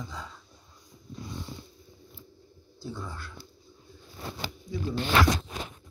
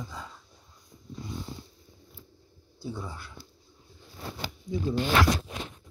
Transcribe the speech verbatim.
De graxa. De graxa.